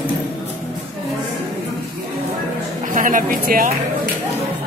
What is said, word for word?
Anak piche ya.